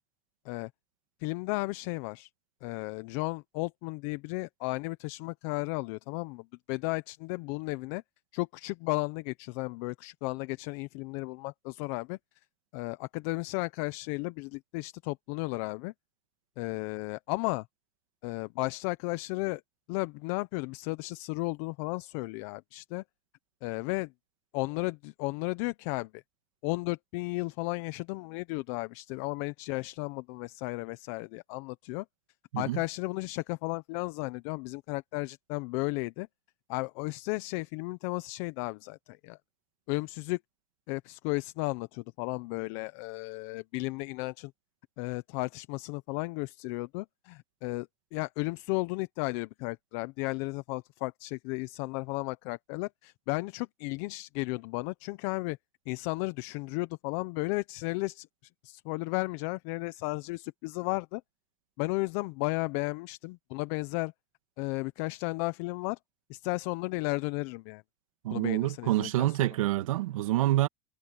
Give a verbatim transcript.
Ee, Filmde abi şey var. Ee, John Altman diye biri ani bir taşıma kararı alıyor, tamam mı? Bu veda içinde bunun evine çok küçük bir alanda geçiyor. Yani böyle küçük alanda geçen iyi filmleri bulmak da zor abi. Ee, akademisyen arkadaşlarıyla birlikte işte toplanıyorlar abi. Ee, ama e, başta arkadaşlarıyla ne yapıyordu? Bir sıra dışı sırrı olduğunu falan söylüyor abi işte. Ee, ve onlara onlara diyor ki abi on dört bin yıl falan yaşadım mı ne diyordu abi işte, ama ben hiç yaşlanmadım vesaire vesaire diye anlatıyor. Hı hı. Arkadaşları bunu işte şaka falan filan zannediyor ama bizim karakter cidden böyleydi. Abi o işte şey, filmin teması şeydi abi zaten yani. Ölümsüzlük e, psikolojisini anlatıyordu falan böyle. E, bilimle inancın e, tartışmasını falan gösteriyordu. E, Yani ölümsüz olduğunu iddia ediyor bir karakter abi. Diğerleri de farklı farklı şekilde insanlar falan var, karakterler. Bence çok ilginç geliyordu bana. Çünkü abi insanları düşündürüyordu falan böyle ve finalde s- spoiler vermeyeceğim. Finalde sadece bir sürprizi vardı. Ben o yüzden bayağı beğenmiştim. Buna benzer e, birkaç tane daha film var. İstersen onları da ileride öneririm yani. Bunu Olur olur beğenirsen izledikten konuşalım sonra. tekrardan. O zaman ben